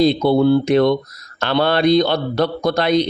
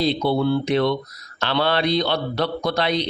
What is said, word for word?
কৌন্তেয় আমারই অধ্যক্ষতায়